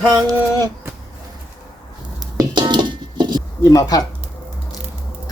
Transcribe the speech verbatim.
ทั้งนี่มาผัด